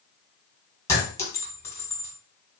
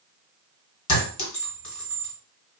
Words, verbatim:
(no speech)